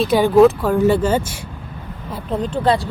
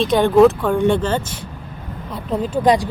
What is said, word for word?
এটার গোট করলা গাছ আর টমেটো গাছ